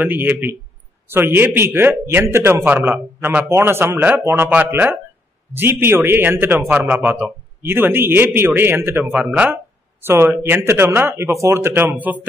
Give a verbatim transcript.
வந்து AB. So ஏபிக்கு nth term formula நம்ம போன சம்ல போன பார்ட்ல ஜிபியோடைய nth டேர்ம் ஃபார்முலா பார்த்தோம். இது வந்து ஏபியோடைய nth term formula. So nth டேர்ம்னா இப்போ ஃபோர்த் டேர்ம் ஃபிஃப்த்